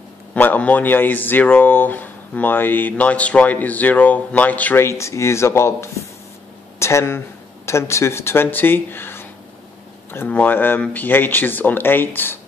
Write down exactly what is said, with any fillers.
my ammonia is zero, my nitrite is zero, nitrate is about ten to twenty, and my um, pH is on eight.